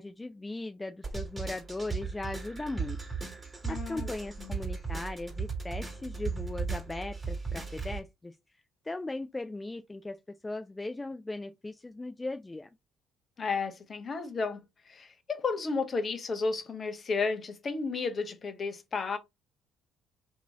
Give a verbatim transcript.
de vida dos seus moradores já ajuda muito. As campanhas comunitárias e testes de ruas abertas para pedestres também permitem que as pessoas vejam os benefícios no dia a dia. É, você tem razão. E quando os motoristas ou os comerciantes têm medo de perder espaço